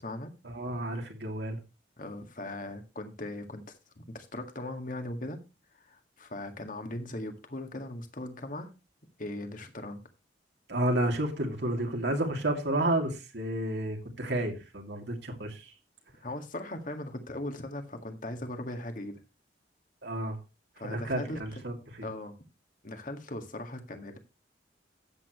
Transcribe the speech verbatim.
فاهمة؟ اه عارف الجوال. آه، فكنت كنت كنت اشتركت معاهم يعني وكده. فكانوا عاملين زي بطولة كده على مستوى الجامعة، إيه للشطرنج. اه انا شفت البطولة دي، كنت عايز اخشها بصراحة بس آه، كنت خايف فما رضيتش اخش. هو الصراحة فاهم، أنا كنت أول سنة فكنت عايز أجرب أي حاجة جديدة. اه فدخلت يعني فدخلت اشتركت فيها. اه دخلت والصراحة كان